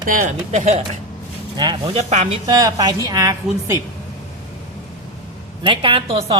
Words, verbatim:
เตอร์มิเตอร์นะผมจะปรับมิเตอร์ไปที่ R คูณสิบในการตรวจสอบ